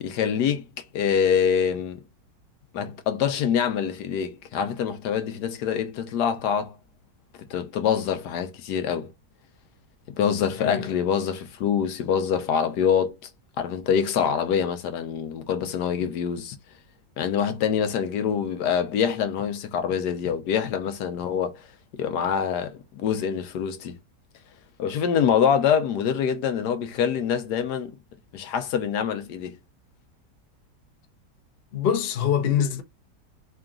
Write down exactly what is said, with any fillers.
يخليك آه، ما تقدرش النعمة اللي في ايديك. عارف انت المحتويات دي، في ناس كده ايه بتطلع تقعد ت- تبذر في حاجات كتير قوي. يبذر في اكل، يبذر في فلوس، يبذر في عربيات. عارف انت يكسر عربية مثلا مجرد بس ان هو يجيب فيوز. مع ان واحد تاني مثلا غيره بيبقى بيحلم ان هو يمسك عربية زي دي، او بيحلم مثلا ان هو يبقى معاه جزء من الفلوس دي. بشوف ان الموضوع ده مضر جدا، ان هو بيخلي الناس دايما مش حاسة بالنعمة اللي في ايديها. بص، هو بالنسبه